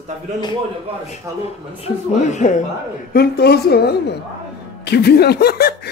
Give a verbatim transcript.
Tá virando o olho agora? Você tá louco, mano? Você tá zoando, para. Eu não tô zoando, mano. Que vira...